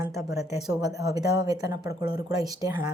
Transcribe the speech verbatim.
ಅಂತ ಬರುತ್ತೆ. ಸೊ ವಿಧವಾ ವೇತನ ಪಡ್ಕೊಳ್ಳೋರು ಕೂಡ ಇಷ್ಟೇ ಹಣ